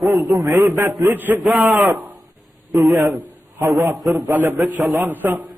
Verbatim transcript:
oldum heybetli çıkar. Eğer hava kırgalebe çalarsa